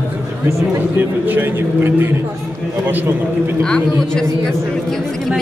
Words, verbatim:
Если мы хотим чайник притырить, а во что нам кипяток? А мы вот сейчас как раз хотим закипятить.